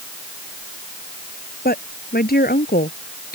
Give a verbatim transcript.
But, my dear uncle,